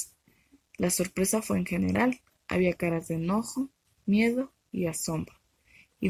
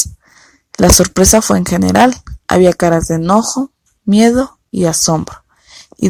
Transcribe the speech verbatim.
La sorpresa fue en general: había caras de enojo, miedo y asombro, y